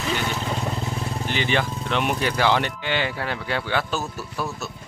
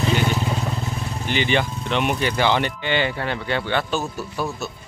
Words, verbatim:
Lihat dia, sudah mungkin ya, aneh eh, karena pakai apa? Tuh, tuh, tuh, tuh.